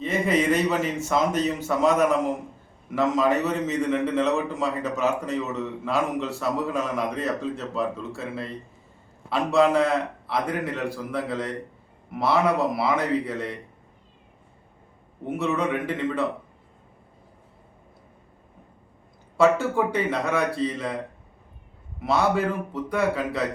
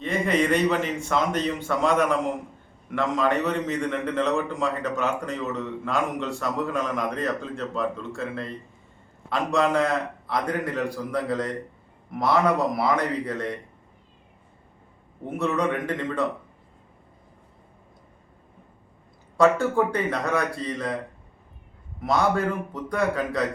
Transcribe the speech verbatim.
ஏக இறைவனின் சாந்தியும் சமாதானமும் நம் அனைவரும் மீது நின்று நிலவட்டுமாக என்ற பிரார்த்தனையோடு நான் உங்கள் சமூக நலன் அதிரை அப்துல் ஜப்பார் துலுக்கருணை. அன்பான அதிரநிழல் சொந்தங்களே, மாணவ மாணவிகளே, உங்களுடன் ரெண்டு நிமிடம். பட்டுக்கோட்டை நகராட்சியில் மாபெரும் புத்தக கண்காட்சி